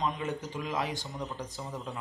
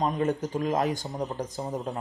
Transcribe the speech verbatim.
ஆண்களுக்கு தொழில் ஆய்வு சம்மந்தப்பட்ட சம்மந்தப்பட்ட